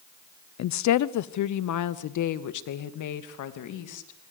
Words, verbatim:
Instead of the thirty miles a day which they had made farther east,